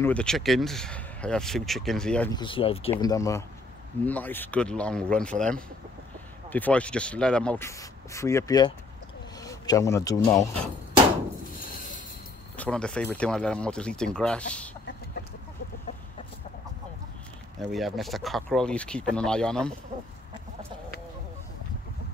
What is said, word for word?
With the chickens, I have a few chickens here, and you can see I've given them a nice good long run for them. Before I used to just let them out free up here, which I'm going to do now. It's one of the favourite things when I let them out is eating grass. There we have Mister Cockerel, he's keeping an eye on them.